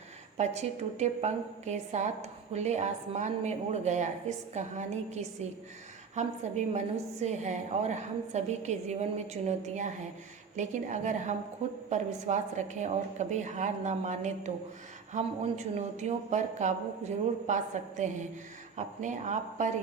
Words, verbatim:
पक्षी टूटे पंख के साथ खुले आसमान में उड़ गया। इस कहानी की सीख, हम सभी मनुष्य हैं और हम सभी के जीवन में चुनौतियां हैं, लेकिन अगर हम खुद पर विश्वास रखें और कभी हार ना माने तो हम उन चुनौतियों पर काबू जरूर पा सकते हैं। अपने आप पर